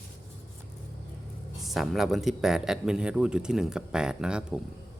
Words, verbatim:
สำหรับวันที่แปดแอดมินให้รูดอยู่ที่หนึ่งกับแปดนะครับผม